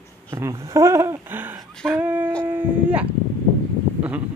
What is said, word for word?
Yeah.